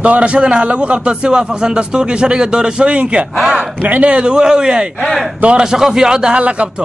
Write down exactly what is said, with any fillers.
doorashadana ha lagu qabto si waafaqsan dastuurka sharciga doorashooyinka micnaheedu wuxuu yahay doorasho qof iyo cod ha la qabto